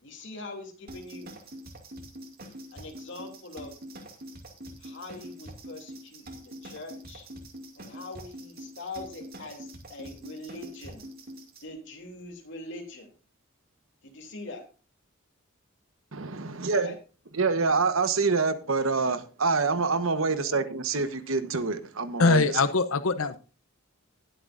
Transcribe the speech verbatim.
You see how he's giving you an example of how he was persecuting the church and how he styles it as a religion, the Jews' religion. Did you see that? Yeah, yeah, yeah. I, I see that, but uh, all right, I'm I'm gonna wait a second and see if you get to it. I'm gonna uh, I got I got that.